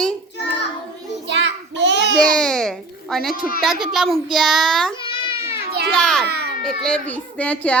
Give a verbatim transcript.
બે અને છૂટા કેટલા મૂક્યા? ચાર. એટલે વીસ ને ચાર